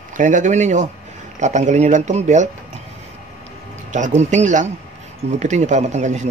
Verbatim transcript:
Kaya ang gagawin niyo, tatanggalin niyo lang tong belt, tsaka gunting lang, gugupitin niyo para matanggal niyo